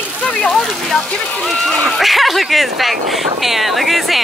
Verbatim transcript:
Sorry, you're holding me up. Give it to me, please. Look at his back hand. Look at his hand.